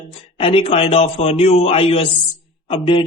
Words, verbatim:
any kind of uh, new iOS update